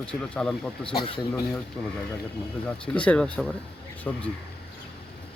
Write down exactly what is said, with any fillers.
ছিল, চালানপত্র ছিল, সেগুলো নিয়ে চলে যায় ব্যাগের মধ্যে যা ছিল। কিসের ব্যবসা করে? সবজি।